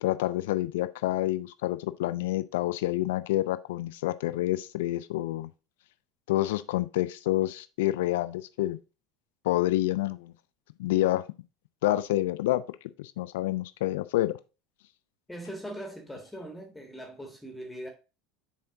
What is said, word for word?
tratar de salir de acá y buscar otro planeta, o si hay una guerra con extraterrestres, o todos esos contextos irreales que podrían algún día darse de verdad, porque pues no sabemos qué hay afuera. Esa es otra situación, ¿eh? Que la posibilidad